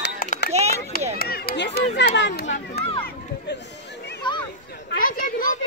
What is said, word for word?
Pięknie. Jestem za wami, mam.